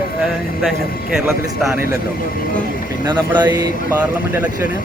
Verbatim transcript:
എന്തായാലും കേരളത്തിൽ സ്ഥാനമില്ലല്ലോ. പിന്നെ നമ്മുടെ ഈ പാർലമെന്റ് ഇലക്ഷന്